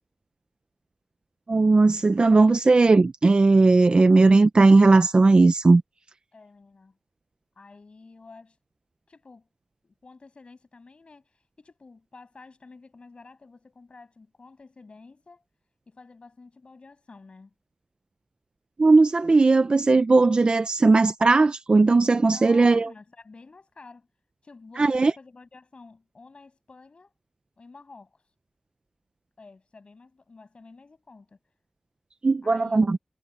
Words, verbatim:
Nossa, então é bom você é, é, me orientar em relação a isso. É, menina. Aí eu acho, tipo, com antecedência também, né? E tipo, passagem também fica mais barata é você comprar, tipo, com antecedência e fazer bastante baldeação, né? Eu não sabia, eu pensei voo direto ser mais prático, então você aconselha Não, eu. menina, sai bem mais caro. Tipo, Ah, você é? pode fazer baldeação ou na Espanha ou em Marrocos. É, sai bem mais, vai ser bem mais em conta. Vou Aí, anotar.